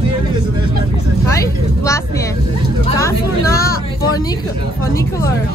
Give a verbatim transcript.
Kaj? Vlastne. Záslužná funicular.